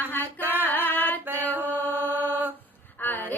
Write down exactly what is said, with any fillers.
हकात हो. अरे